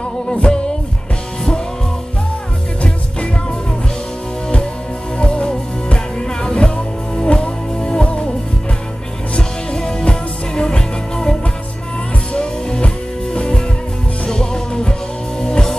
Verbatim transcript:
On the road, fall back and just get on the road. Got my low, I've been jumping head first in the ring, I'm gonna wash my soul. So on the road.